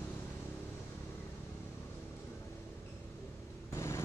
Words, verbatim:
(no speech)